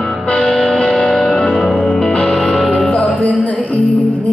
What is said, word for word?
(no speech)